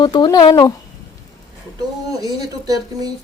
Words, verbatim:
Luto na, ano? Ito, init to thirty minutes.